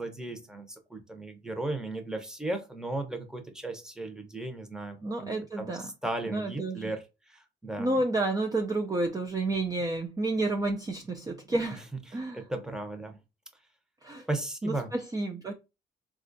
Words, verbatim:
злодейством, за культами героями не для всех, но для какой-то части людей, не знаю, Ну, какой-нибудь это там да. Сталин, Но это уже Гитлер. Да. Ну да, но это другое, это уже менее менее романтично всё-таки. Это правда. Ну, Спасибо. спасибо.